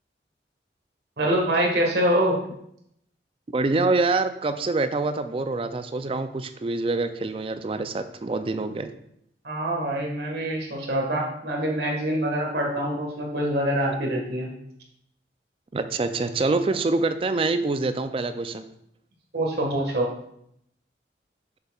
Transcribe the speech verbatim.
Hello भाई, कैसे हो? बढ़िया हो यार। कब से बैठा हुआ था, बोर हो रहा था। सोच रहा हूँ कुछ क्विज वगैरह खेल लूँ यार तुम्हारे साथ, बहुत दिन हो गए। हाँ भाई, मैं भी यही सोच रहा था। मैं भी मैगजीन वगैरह पढ़ता हूँ तो उसमें क्विज वगैरह आती रहती हैं। अच्छा अच्छा, चलो फिर शुरू करते हैं। मैं ही पूछ देता हूँ पहला क्वेश्चन। पूछो पूछो।